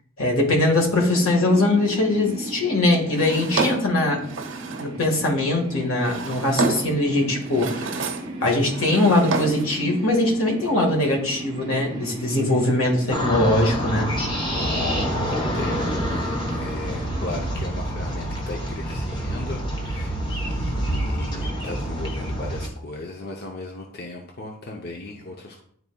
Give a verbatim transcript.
É, dependendo das profissões, elas vão deixar de existir, né? E daí a gente entra na, no pensamento e na, no raciocínio de, tipo, a gente tem um lado positivo, mas a gente também tem um lado negativo, né? Desse desenvolvimento tecnológico, né? Claro que é uma ferramenta que está crescendo, está desenvolvendo várias coisas, mas ao mesmo tempo também outras